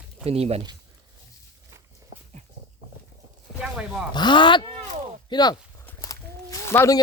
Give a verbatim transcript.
คือนี่บ้านี่ย่างไว้บ่พาดพี่น้องบ้าดึง